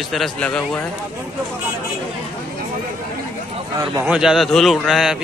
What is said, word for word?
इस तरह से लगा हुआ है और बहुत ज्यादा धूल उड़ रहा है अभी।